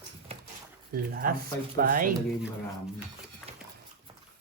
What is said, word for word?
Last five.